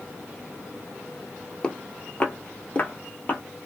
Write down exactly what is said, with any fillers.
(no speech)